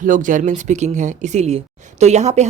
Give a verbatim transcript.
लोग German speaking हैं इसीलिए। तो यहाँ पे